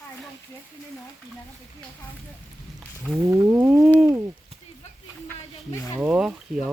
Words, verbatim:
ลงเสียกินน้อยๆกินแล้วก็ไปเกี่ยวข้าวเยอะโอ้เขียวเขียว